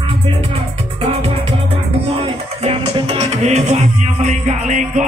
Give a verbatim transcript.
Ambil bawa-bawa semua yang dengan hebatnya melenggak-lenggok.